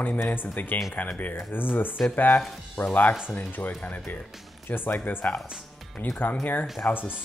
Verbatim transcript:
twenty minutes at the game kind of beer. This is a sit back, relax, and enjoy kind of beer, just like this house. When you come here, the house is